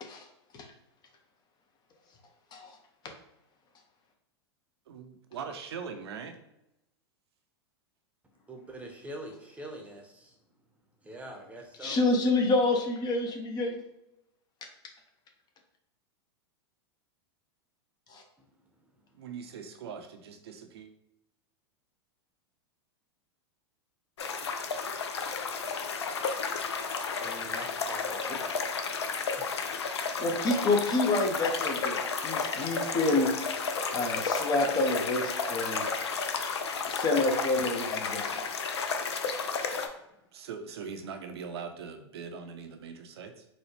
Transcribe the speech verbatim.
A lot of shilling, right? A little bit of shilling, shilliness. Yeah, I guess so. Shilling, shilling, y'all, shilling, yeah, shilling, yeah. When you say squashed, it just disappears. Well, keep, well, keep right back there. You've been uh, slapped on the wrist and semi-formally again. So, so he's not going to be allowed to bid on any of the major sites?